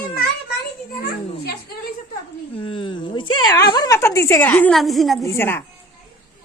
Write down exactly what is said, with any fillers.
আবার মাথা দিছে দিছে না দিছে না